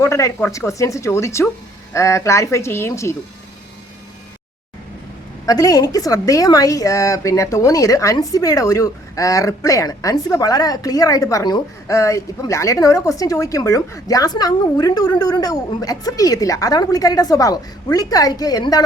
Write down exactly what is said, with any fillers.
Important ആയിട്ട് കുറച്ച് questions ചോദിച്ചു, ക്ലാരിഫൈ ചെയ്യുകയും ചെയ്തു. അതിൽ എനിക്ക് ശ്രദ്ധേയമായി പിന്നെ തോന്നിയത് അൻസിബയുടെ ഒരു റിപ്ലൈ ആണ്. അൻസിബ വളരെ ക്ലിയർ ആയിട്ട് പറഞ്ഞു, ഇപ്പം ലാലേട്ടൻ ഓരോ ക്വസ്റ്റ്യൻ ചോദിക്കുമ്പോഴും ജാസ്മിൻ അങ്ങ് ഉരുണ്ട് ഉരുണ്ട് ഉരുണ്ട് അക്സെപ്റ്റ് ചെയ്യത്തില്ല. അതാണ് പുള്ളിക്കാരിയുടെ സ്വഭാവം. പുള്ളിക്കാരിക്ക് എന്താണ്